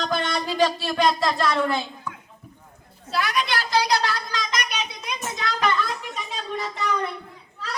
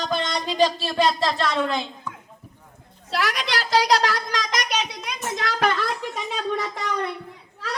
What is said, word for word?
पर आज भी व्यक्तियों पे अत्याचार हो रहे हैं। स्वागत है आप सभी का भारत माता के ऐसे देश में जहाँ पर आज भी कन्या भ्रूण हत्या हो रही है।